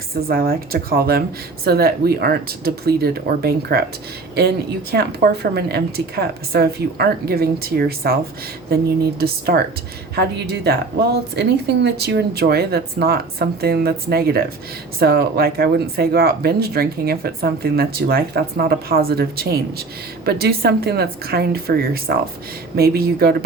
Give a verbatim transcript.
as I like to call them, so that we aren't depleted or bankrupt. And you can't pour from an empty cup. So if you aren't giving to yourself, then you need to start. How do you do that? Well, it's anything that you enjoy that's not something that's negative. So like, I wouldn't say go out binge drinking if it's something that you like. That's not a positive change. But do something that's kind for yourself. Maybe you go to